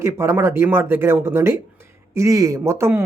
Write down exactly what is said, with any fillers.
పడమట డీమార్ట్ దగ్గరే ఉంటుందండి. ఇది మొత్తం